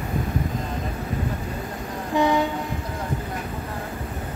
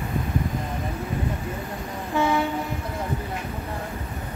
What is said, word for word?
(no speech)